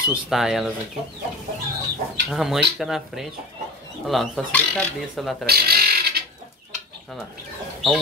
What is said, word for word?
Assustar elas aqui. A mãe fica na frente. Olha lá, só se vê cabeça lá atrás. Olha lá. Olha lá.